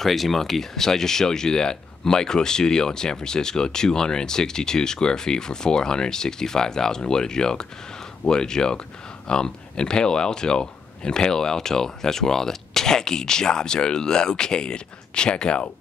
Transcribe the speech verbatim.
Crazy Monkey. So I just showed you that micro studio in San Francisco, two hundred sixty-two square feet for four hundred sixty-five thousand dollars. What a joke. What a joke. Um, in Palo Alto, in Palo Alto, that's where all the techie jobs are located. Check out